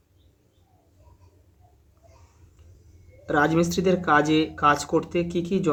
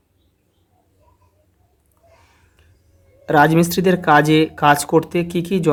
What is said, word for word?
রাজমিস্ত্রিদের কাজে কাজ করতে কি কি